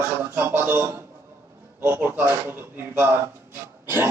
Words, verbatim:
সাধারণ সম্পাদক ও প্রচার প্রযুক্তি বিভাগ